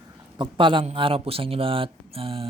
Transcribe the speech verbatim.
Pagpalang araw po sa inyo lahat. Uh,